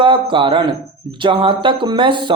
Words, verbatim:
का कारण जहाँ तक मैं